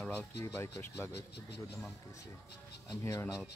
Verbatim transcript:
Ralphie Bikers Vlog O F W naman kasi I'm here now